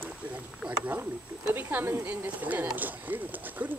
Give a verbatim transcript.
I ground it. They'll be coming in just a minute. I couldn't